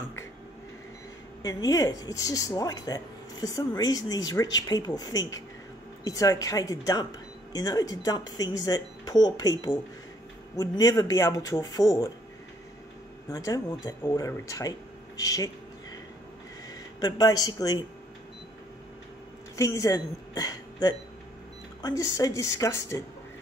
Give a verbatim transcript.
And yeah, it's just like that. For some reason, these rich people think it's okay to dump, you know, to dump things that poor people would never be able to afford. And I don't want that auto-rotate shit. But basically, things are, that I'm just so disgusted